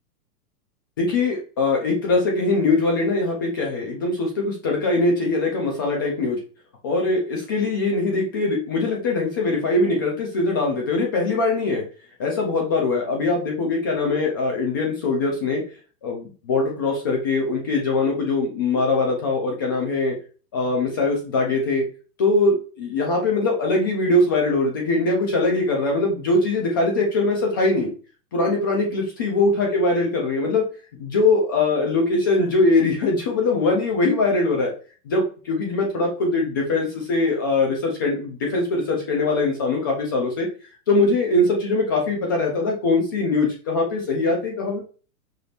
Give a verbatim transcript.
देखिए अ, एक तरह से कहीं न्यूज़ वाले ना यहाँ पे क्या है एकदम सोचते हैं कुछ तड़का इन्हें चाहिए रहेगा मसाला टाइप न्यूज़ और इसके लिए ये नहीं देखते रि- मुझे लगता है ढंग से वेरीफाई भी नहीं करते सीधे डाल देते हैं और ये पहली बार नहीं है। ऐसा बहुत बार हुआ है। अभी आप देखोगे क्या नाम है अ, इंडियन सोल्जर्स ने बॉर्डर क्रॉस करके उनके जवानों को जो मारा वारा था और क्या नाम है मिसाइल्स दागे थे। तो यहाँ पे मतलब अलग ही वीडियोस वायरल हो रहे थे कि इंडिया कुछ अलग ही कर रहा है, मतलब जो चीजें दिखा रहे थे एक्चुअल में ऐसा था ही नहीं। पुरानी पुरानी क्लिप्स थी वो उठा के वायरल कर रही है, मतलब जो अ, लोकेशन जो एरिया जो मतलब हुआ नहीं है वही वायरल हो रहा है। जब क्योंकि मैं थोड़ा खुद डिफेंस से अ, रिसर्च कर डिफेंस पे रिसर्च करने वाला इंसान हूँ काफ़ी सालों से, तो मुझे इन सब चीज़ों में काफ़ी पता रहता था कौन-सी न्यूज़ कहाँ पे सही आती है, कहाँ